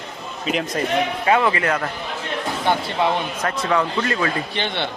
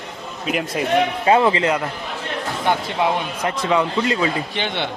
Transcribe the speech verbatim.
Medium size मध्ये काय भाव गेले दादा? सातशे बावन्न. सातशे बावन्न. कुठली क्वालिटी? केळझर.